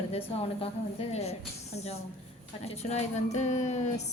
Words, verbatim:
வருது. ஸோ அவனுக்காக வந்து கொஞ்சம் ஆக்சுவலாக இது வந்து